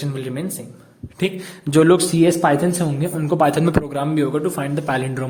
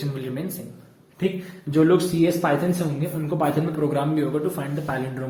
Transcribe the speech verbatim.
will remain same. ठीक, जो लोग सी एस पाइथन से होंगे उनको पाइथन में प्रोग्राम भी होगा टू फाइंड द पैलिंड्रोम